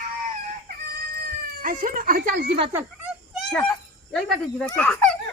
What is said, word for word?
आ सुन आ चल जीवा चल এই বাটে जीवा चल